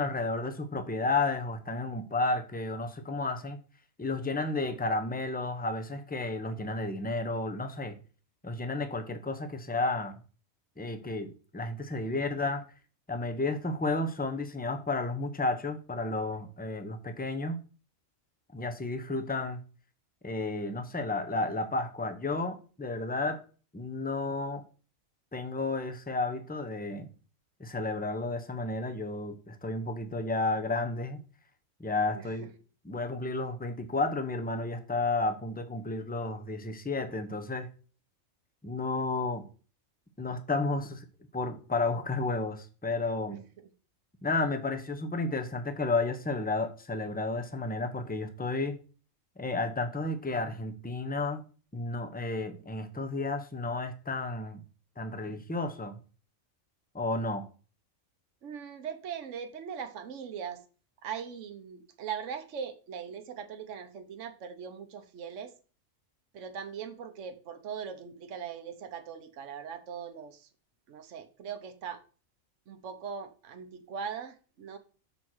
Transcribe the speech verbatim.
alrededor de sus propiedades o están en un parque o no sé cómo hacen y los llenan de caramelos, a veces que los llenan de dinero, no sé, los llenan de cualquier cosa que sea eh, que la gente se divierta. La mayoría de estos juegos son diseñados para los muchachos, para los, eh, los pequeños y así disfrutan, eh, no sé, la, la, la Pascua. Yo de verdad no tengo ese hábito de, de celebrarlo de esa manera. Yo estoy un poquito ya grande, ya estoy, voy a cumplir los veinticuatro, mi hermano ya está a punto de cumplir los diecisiete, entonces no, no estamos por, para buscar huevos, pero nada, me pareció súper interesante que lo hayas celebrado, celebrado de esa manera porque yo estoy eh, al tanto de que Argentina no, eh, en estos días no es tan, tan religioso, ¿o no? Mm, depende, depende de las familias. Hay, la verdad es que la Iglesia Católica en Argentina perdió muchos fieles, pero también porque por todo lo que implica la Iglesia Católica, la verdad todos los, no sé, creo que está un poco anticuada, ¿no?